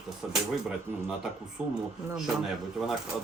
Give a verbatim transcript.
собі вибрати, ну, на таку суму, ну, що-небудь. Вона